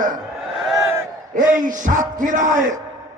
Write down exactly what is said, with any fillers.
এই সাতক্ষীরায়